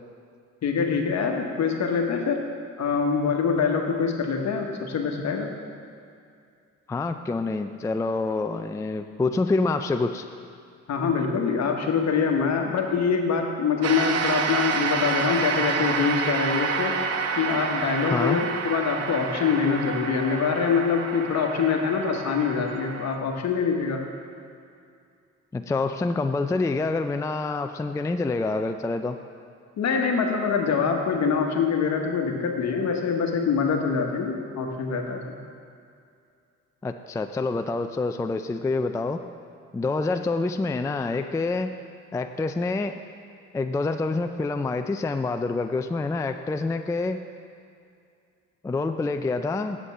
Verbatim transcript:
ठीक है ठीक है यार, क्विज कर लेते हैं फिर। बॉलीवुड डायलॉग पे क्विज कर लेते हैं, सबसे बेस्ट रहेगा। हाँ क्यों नहीं, चलो ए, पूछूं फिर मैं आपसे कुछ। हाँ हाँ बिल्कुल, आप शुरू करिए। मैं बट ये एक बात, मतलब मैं थोड़ा अपना ये बता दे रहा हूँ जैसे जैसे रूल्स क्या है उसको, कि आप डायलॉग बोलते हैं हाँ उसके बाद आपको ऑप्शन देना जरूरी है। अनिवार्य है, मतलब कि थोड़ा ऑप्शन रहता है ना तो आसानी हो जाती है, तो आप ऑप्शन दे दीजिएगा। अच्छा, ऑप्शन कंपलसरी है क्या? अगर बिना ऑप्शन के नहीं चलेगा, अगर चले तो? नहीं नहीं, मतलब अगर जवाब कोई बिना ऑप्शन के दे रहा है तो कोई दिक्कत नहीं है, वैसे बस एक मदद हो जाती है ना, ऑप्शन रहता है तो। अच्छा चलो बताओ, चलो छोड़ो इस चीज को, ये बताओ दो हज़ार चौबीस में है ना एक एक्ट्रेस ने, एक दो हज़ार चौबीस में फिल्म आई थी सैम बहादुर करके, उसमें है ना एक्ट्रेस ने के रोल प्ले किया था